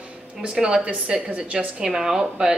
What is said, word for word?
I'm just gonna let this sit because it just came out, but